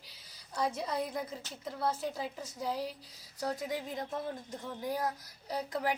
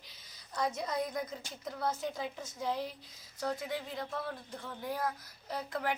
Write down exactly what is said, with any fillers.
ਅੱਜ ਅਸੀਂ ਨਗਰ ਕੀਰਤਨ ਵਾਸਤੇ ਟਰੈਕਟਰ ਸਜਾਏ, ਸੋਚਦੇ ਵੀਰਾਂ ਭਾਵਾਂ ਨੂੰ ਦਿਖਾਉਂਦੇ ਆ। ਕਮੈਂਟ